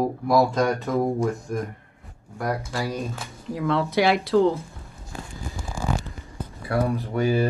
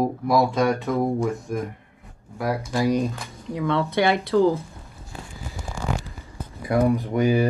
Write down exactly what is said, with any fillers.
multi-tool with the back thingy. Your multi-tool comes with